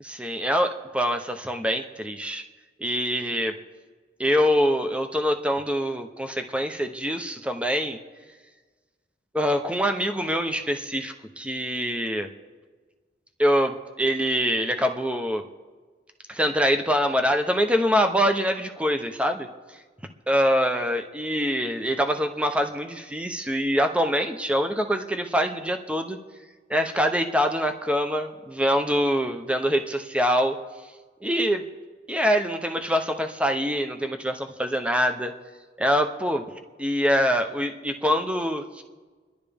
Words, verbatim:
Sim, é u pô, é uma situação bem triste. E eu eu tô notando consequência disso também, hã, com um amigo meu em específico que eu ele ele acabou sendo traído pela namorada, também teve uma bola de neve de coisas, sabe. Hã, e ele tá passando por uma fase muito difícil e atualmente a única coisa que ele faz no dia todo é ficar deitado na cama vendo vendo rede social, e e é, ele não tem motivação pra sair, não tem motivação pra fazer nada. É, pô, e, eh, o e quando